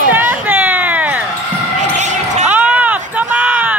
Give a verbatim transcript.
Stand there! Oh, come on!